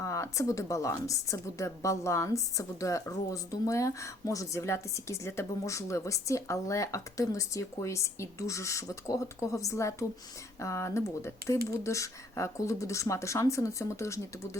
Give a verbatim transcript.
Це буде баланс, це буде баланс, це буде роздуми, можуть з'являтися якісь для тебе можливості, але активності якоїсь і дуже швидкого такого взлету не буде. Ти будеш, коли будеш мати шанси на цьому тижні, ти будеш